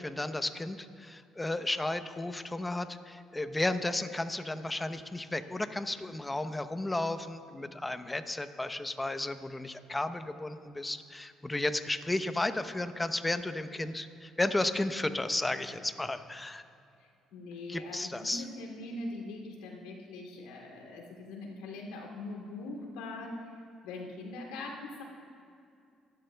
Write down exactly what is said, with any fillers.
wenn dann das Kind äh, schreit, ruft, Hunger hat. Äh, währenddessen kannst du dann wahrscheinlich nicht weg. Oder kannst du im Raum herumlaufen mit einem Headset beispielsweise, wo du nicht an Kabel gebunden bist, wo du jetzt Gespräche weiterführen kannst, während du dem Kind, während du das Kind fütterst, sage ich jetzt mal. Nee, Gibt's also das das? sind Termine, die lege ich dann wirklich, äh, also die sind im Kalender auch nur buchbar, wenn Kindergartenzeit